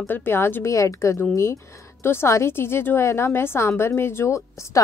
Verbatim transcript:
प्याज भी ऐड कर दूंगी। तो सारी चीज़ें जो है ना मैं सांभर में जो